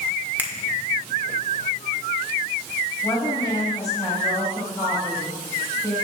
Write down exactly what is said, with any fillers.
Whether man has had wealth or poverty,